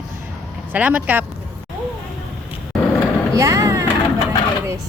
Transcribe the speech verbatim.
Salamat, Kap. Yan, Barangay Res.